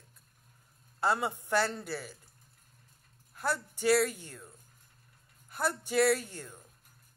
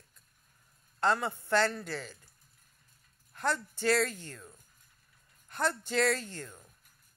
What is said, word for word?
I'm offended. How dare you? How dare you?